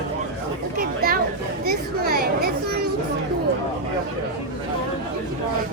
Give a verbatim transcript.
Look at that. This one. This one looks cool.